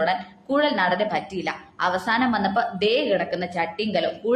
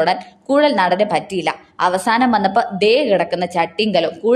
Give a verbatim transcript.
കുഴൽ നാടനെ പറ്റിയില്ല. അവസാനം വന്നപ്പോ ദേ കിടക്കുന്ന ചട്ടിങ്കലും